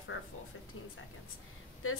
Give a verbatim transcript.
for a full fifteen seconds. This